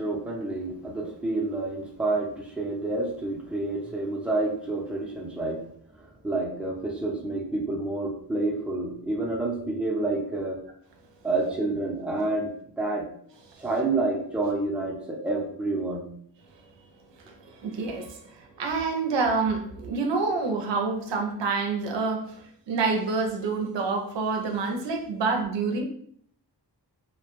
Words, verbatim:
openly, others feel uh, inspired to share theirs too. It creates a mosaic of traditions, right? Like uh, festivals make people more playful. Even adults behave like uh, uh, children, and that childlike joy unites everyone. Yes, and um, you know how sometimes uh, neighbors don't talk for the months, like, but during